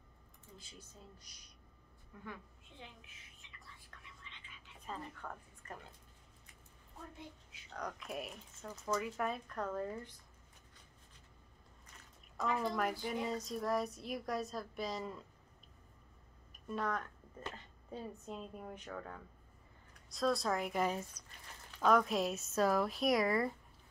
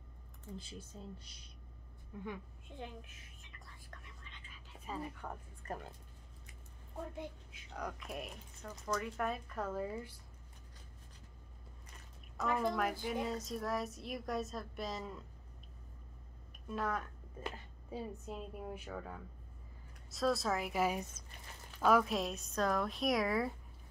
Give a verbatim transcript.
And she's saying shh. Mm-hmm. She's saying shh. Santa Claus is coming. We're gonna drop it. Santa Claus is coming. Go to bed. Okay, so forty-five colors. Oh my goodness, you guys. You guys have been not... Didn't see anything we showed them. So sorry, guys. Okay, so here